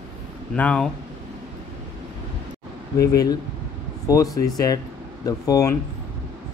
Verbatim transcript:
Now we will force reset the phone